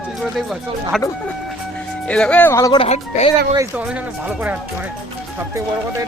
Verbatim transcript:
দেখবো চল হাঁটো, এই দেখো ভালো করে হাঁটতে, এই দেখো তোমাদের সামনে ভালো করে হাঁটতে, মানে সব থেকে বড় কথা